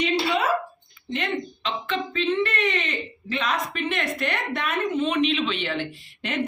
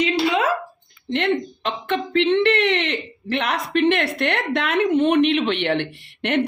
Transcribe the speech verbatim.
దీంట్లో నేను ఒక్క పిండి గ్లాస్ పిండి వేస్తే దానికి మూడు నీళ్ళు పోయాలి. నేను